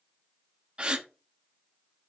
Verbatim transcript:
(no speech)